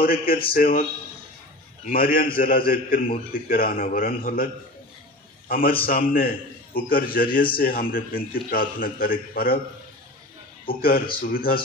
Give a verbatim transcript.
के सेवक मरियम जलाजे के मूर्ति के अनावरण होलक। हमारे सामने उकर जरिए से हमरे विनती प्रार्थना करे परब उकर सुविधा